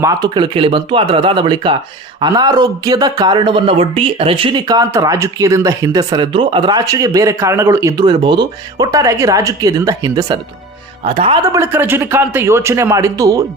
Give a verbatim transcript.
ಮಾತುಗಳು ಕೇಳಿ ಬಂತು. ಆದರೆ ಅದಾದ ಬಳಿಕ ಅನಾರೋಗ್ಯದ ಕಾರಣವನ್ನು ಒಡ್ಡಿ ರಜನಿಕಾಂತ್ ರಾಜಕೀಯದಿಂದ ಹಿಂದೆ ಸರಿದ್ರು. ಅದರಾಚೆಗೆ ಬೇರೆ ಕಾರಣಗಳು ಇದ್ರೂ ಇರಬಹುದು, ಒಟ್ಟಾರೆಯಾಗಿ ರಾಜಕೀಯದಿಂದ ಹಿಂದೆ ಸರಿದ್ರು. ಅದಾದ ಬಳಿಕ ರಜನಿಕಾಂತ್ ಯೋಚನೆ ಮಾಡಿದ್ದು